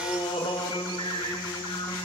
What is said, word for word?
(no speech)